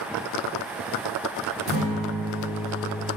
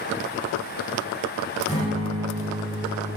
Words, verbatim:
(no speech)